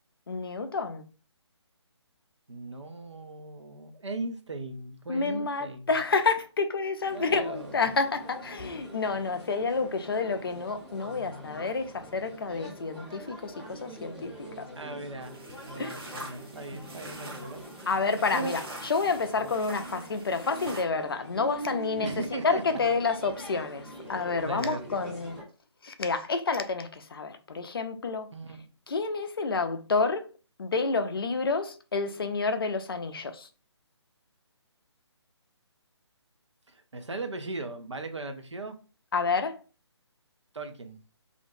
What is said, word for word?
Newton. No, Einstein. Fue Me Einstein. mataste con esa pregunta. No, no, si hay algo que yo de lo que no, no voy a saber es acerca de científicos y cosas científicas. A ver, ahí, a ver, pará, mira, yo voy a empezar con una fácil, pero fácil de verdad. No vas a ni necesitar que te dé las opciones. A ver, vamos con... Mira, esta la tenés que saber. Por ejemplo, ¿quién es el autor de los libros El Señor de los Anillos? Me sale el apellido. ¿Vale con el apellido? A ver. Tolkien.